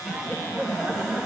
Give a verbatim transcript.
(no speech)